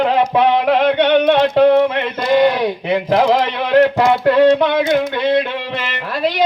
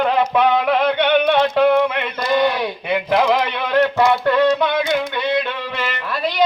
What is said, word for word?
பாடல்கள் அட்டுமைத்தே என் சபையோரை பார்த்து மகிழ்ந்திடுவேன்.